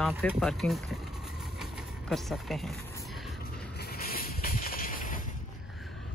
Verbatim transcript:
यहाँ पे पार्किंग कर सकते हैं।